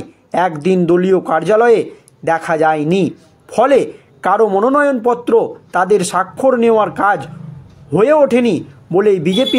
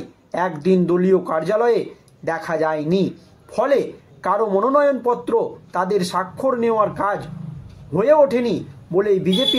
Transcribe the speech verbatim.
একদিন দলীয় কার্যালয়ে দেখা যায়নি, ফলে কারো মনোনয়নপত্র তাদের স্বাক্ষর নেওয়ার কাজ হয়ে ওঠেনি বলেই বিজেপি